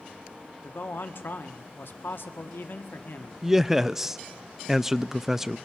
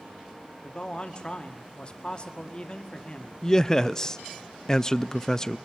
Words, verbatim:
To go on trying was possible even for him. Yes, answered the professor